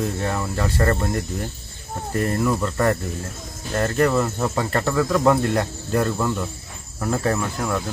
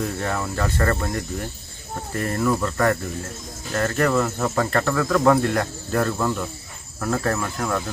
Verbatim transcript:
ಈಗ ಒಂದೆರಡು ಸರಿ ಬಂದಿದ್ವಿ, ಮತ್ತು ಇನ್ನೂ ಬರ್ತಾ ಇದ್ದೀವಿ. ಇಲ್ಲಿ ಯಾರಿಗೆ ಸ್ವಲ್ಪ ಕೆಟ್ಟದಿದ್ರೆ ಬಂದಿಲ್ಲ ದೇವ್ರಿಗೆ ಬಂದು ಹಣ್ಣು ಕೈ ಮಾಡ್ಸ್ಕೊಂಡು ಅದನ್ನು